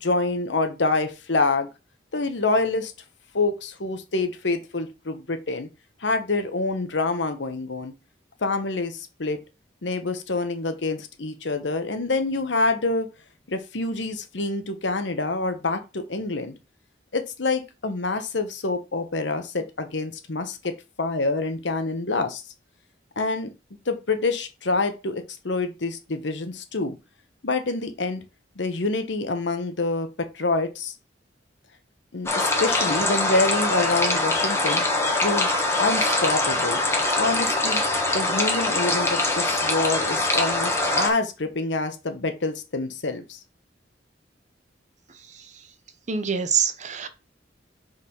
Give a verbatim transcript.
join or die flag. The loyalist folks who stayed faithful to Britain had their own drama going on. Families split, neighbors turning against each other, and then you had uh, refugees fleeing to Canada or back to England. It's like a massive soap opera set against musket fire and cannon blasts. And the British tried to exploit these divisions too, but in the end, the unity among the patriots, mm, especially when rallying around Washington, proved unstoppable. Honestly, the human element of this war is almost as gripping as the battles themselves. Yes.